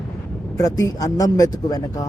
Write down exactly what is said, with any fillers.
ప్రతి అన్నం మెతుకు వెనక